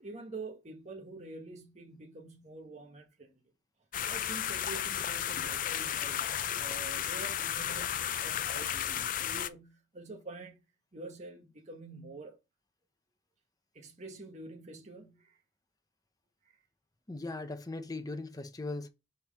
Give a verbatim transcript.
Even though people who rarely speak becomes more warm and friendly. I think everything about the matter is uh, their behavior and how to be. Do you also find yourself becoming more expressive during festival? Yeah, definitely during festivals.